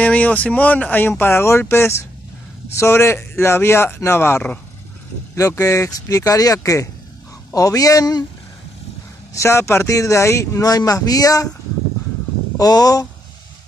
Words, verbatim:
Mi amigo Simón, hay un paragolpes sobre la vía Navarro, lo que explicaría que o bien ya a partir de ahí no hay más vía, o